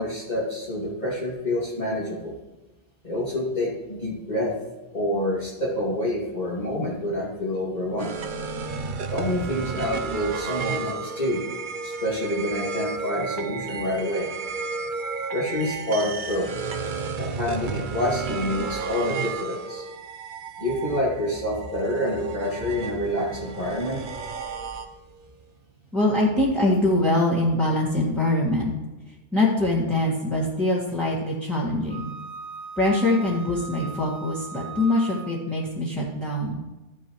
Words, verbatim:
steps so the pressure feels manageable. I also take deep breath or step away for a moment when I feel overwhelmed. Talking things out with someone helps too, especially when I can't find a solution right away. Pressure is part of growth, and handling it wisely makes all the difference. Do you feel like yourself better under pressure in a relaxed environment? Well, I think I do well in balanced environment. Not too intense, but still slightly challenging. Pressure can boost my focus, but too much of it makes me shut down.